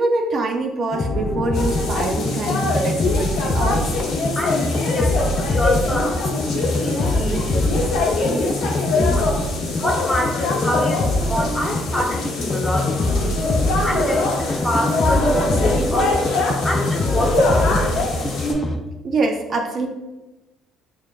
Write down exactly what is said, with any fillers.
Even a tiny pause before you spiral can unexpectedly what matters is how you respond. I started to philosophy and then the past was very honest and just what. Yes, absolutely.